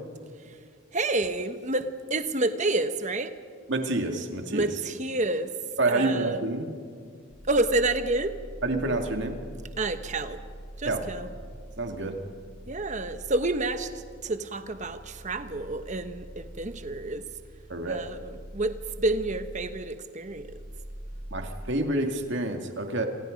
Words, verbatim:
Hey, it's Matthias, right? Matthias. Matthias. Matthias. Sorry, how do you pronounce your name? Oh, say that again? How do you pronounce your name? Uh, Kel. Just Kel. Kel. Sounds good. Yeah. So we matched to talk about travel and adventures. All right. Uh, what's been your favorite experience? My favorite experience? Okay.